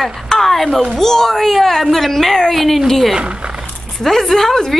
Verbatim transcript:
I'm a warrior. I'm gonna marry an Indian. So that's, that was really